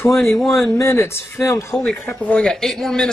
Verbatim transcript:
twenty-one minutes filmed. Holy crap, I've only got eight more minutes.